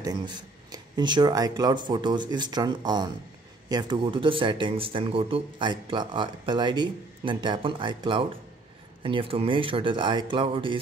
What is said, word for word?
settings. Ensure iCloud Photos is turned on. You have to go to the settings, then go to iCloud, uh, Apple I D, then tap on iCloud, and you have to make sure that the iCloud is